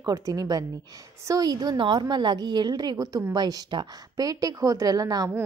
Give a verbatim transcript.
ಕೊಡ್ತೀನಿ ಬನ್ನಿ. ಸೊ ಇದು ನಾರ್ಮಲ್ ಆಗಿ ಎಲ್ರಿಗೂ ತುಂಬ ಇಷ್ಟ. ಪೇಟೆಗೆ ಹೋದ್ರೆಲ್ಲ ನಾವು